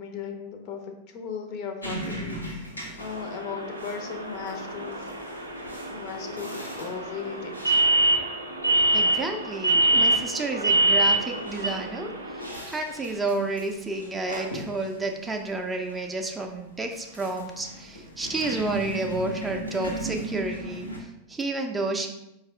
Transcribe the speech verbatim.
I mean, like the perfect tool we are forgetting uh, about the person who has to who has to uh, wield it. Exactly. My sister is a graphic designer and she is already seeing A I tool that can generate images from text prompts. She is worried about her job security, even though she